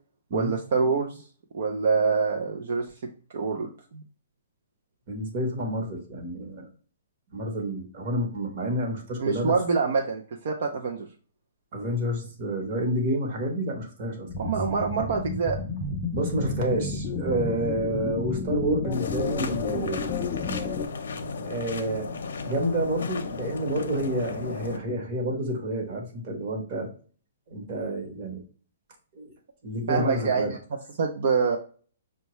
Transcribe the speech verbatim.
ولا ستار وورز ولا جوراسيك وورلد؟ بالنسبه لي طبعا مارفل يعني. مارفل هو انا مع اني انا ما شفتهاش كلها مش بس. مارفل عامة، السلسلة بتاعت افنجر. افنجرز ذا اند جيم والحاجات دي لا ما شفتهاش اصلا. هم هم هم أربع أجزاء. بص ما شفتهاش. آه وستار وورز بالنسبه لي آه جامده برضه، لان برضه هي هي هي هي, هي برضه ذكريات. عارف انت اللي هو انت انت يعني ليك دايما فاهمك، يعني ذكريات. بتحسسك